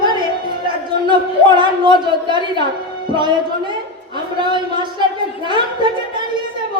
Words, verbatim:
তার জন্য পড়ার নজরদারি রাখ, প্রয়োজনে আমরা ওই মাস্টারকে গ্রাম থেকে তাড়িয়ে দেব।